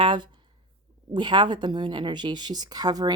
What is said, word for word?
have, we have at the moon energy, she's covering